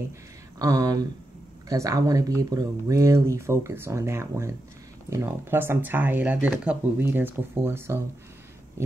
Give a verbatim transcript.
Um, because I want to be able to really focus on that one. You know, plus I'm tired. I did a couple readings before, so